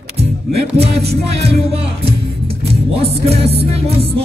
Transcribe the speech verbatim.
Не плач, моя люба, воскреснемо знову.